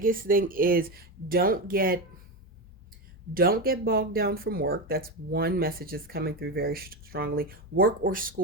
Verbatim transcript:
biggest thing is don't get don't get bogged down from work. That's one message that's coming through very strongly. Work or school.